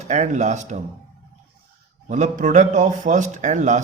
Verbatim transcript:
and last term, मतलब product of first and last